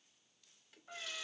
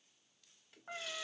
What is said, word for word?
(no speech)